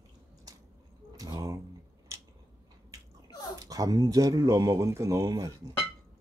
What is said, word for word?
아, 감자를 넣어 먹으니까 너무 맛있네.